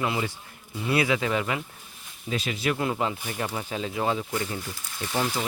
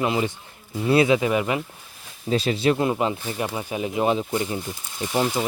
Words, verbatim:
মরিচ নিয়ে যেতে পারবেন দেশের যে কোনো প্রান্ত থেকে আপনার চাইলে যোগাযোগ করে কিন্তু এই পঞ্চগড়